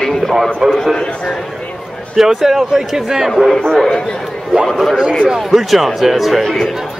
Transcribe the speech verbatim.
are posted. Yeah, what's that L A kid's name? Luke Jones, yeah, that's right.